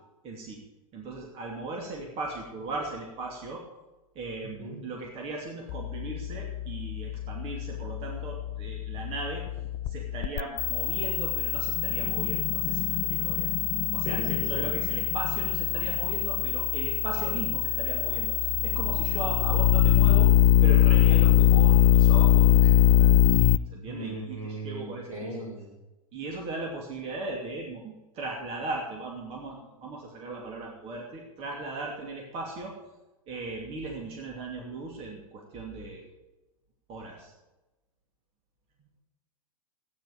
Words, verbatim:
en sí. Entonces, al moverse el espacio y curvarse el espacio, eh, lo que estaría haciendo es comprimirse y expandirse, por lo tanto, eh, la nave se estaría moviendo, pero no se estaría moviendo. No sé si me explico bien. O sea, dentro de lo que es el espacio no se estaría moviendo, pero el espacio mismo se estaría moviendo. Es como si yo a, a vos no te muevo, pero en realidad lo que muevo es el piso abajo tuyo. ¿Sí? ¿Se entiende? Y, y te llevo por ese piso. Y eso te da la posibilidad de, de trasladarte, vamos, vamos, vamos a sacar la palabra fuerte, trasladarte en el espacio eh, miles de millones de años luz en cuestión de horas.